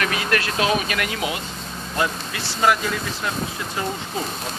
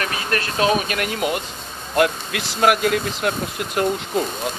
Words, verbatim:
Vidíte, že toho hodně není moc, ale vysmradili bychom prostě celou školu.